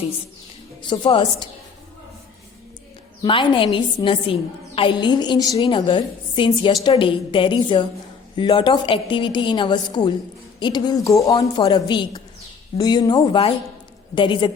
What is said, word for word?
this. So first, my name is Naseem. I live in Srinagar. Since yesterday, there is a lot of activity in our school. It will go on for a week. Do you know why? There is a